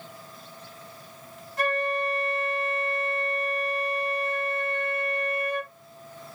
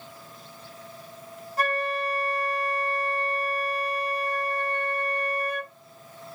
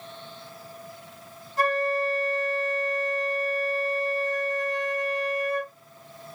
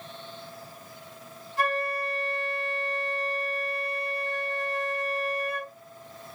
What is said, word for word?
(no speech)